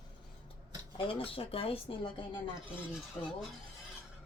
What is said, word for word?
Ayan na siya guys, nilagay na natin dito.